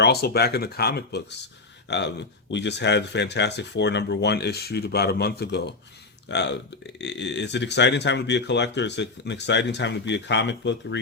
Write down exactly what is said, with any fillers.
Also back in the comic books. Um, we just had Fantastic Four number one issued about a month ago. Uh, it's an exciting time to be a collector. It's an exciting time to be a comic book reader.